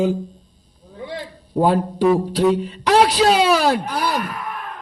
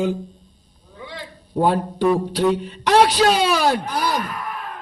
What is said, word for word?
One, two, three, action!